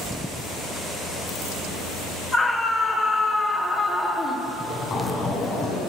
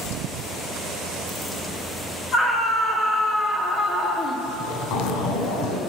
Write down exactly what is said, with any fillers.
(no speech)